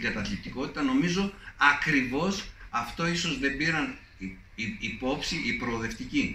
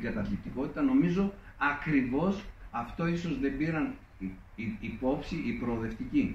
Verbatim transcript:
καταθλιπτικότητα, νομίζω ακριβώς αυτό ίσως δεν πήραν υπόψη οι προοδευτικοί.